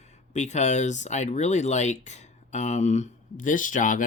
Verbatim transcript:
because I'd really like um, this jog.